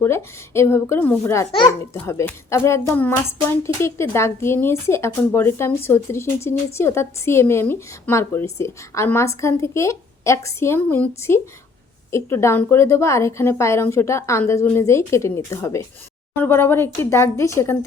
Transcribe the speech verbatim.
করে এইভাবে করে মোহরা আট করে নিতে হবে। তারপরে একদম মাস পয়েন্ট থেকে একটি দাগ দিয়ে নিয়েছি। এখন বডিটা আমি চৌত্রিশ ইঞ্চি নিয়েছি, অর্থাৎ সিএমে আমি মার্ক করেছি। আর মাঝখান থেকে এক সিএম ইঞ্চি একটু ডাউন করে দেবো, আর এখানে পায়ের অংশটা আন্দাজ অনুযায়ী কেটে নিতে হবে। বরাবর একটি দাগ দিয়ে সেখান